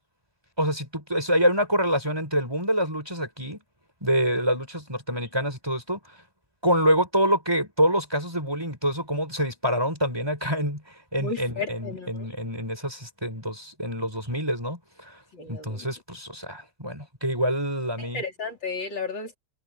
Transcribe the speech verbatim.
O sea, si tú, eso, hay una correlación entre el boom de las luchas aquí, de las luchas norteamericanas y todo esto, con luego todo lo que, todos los casos de bullying y todo eso, cómo se dispararon también acá en, en, Muy en, fuerte, en, ¿no? en, en- en esas, este, en, dos, en los dos mil, ¿no? Sí, los dos Entonces, mil. pues, o sea, bueno, que igual a Está mí, interesante, ¿eh? La verdad